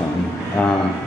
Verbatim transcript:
Um,